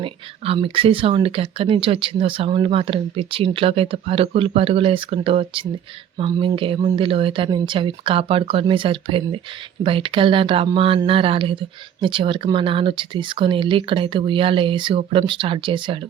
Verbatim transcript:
ఆ మిక్సీ సౌండ్కి ఎక్కడి నుంచి వచ్చిందో సౌండ్ మాత్రం వినిపించి ఇంట్లోకి అయితే పరుగులు పరుగులు వేసుకుంటూ వచ్చింది. మమ్మీ ఇంకేముంది లోయత నుంచి అవి కాపాడుకోవడమే సరిపోయింది. బయటికి వెళ్దాం రమ్మా అన్నా రాలేదు. చివరికి మా నాన్న వచ్చి తీసుకొని వెళ్ళి ఇక్కడైతే ఉయ్యాల వేసి ఊపడం స్టార్ట్ చేశాడు.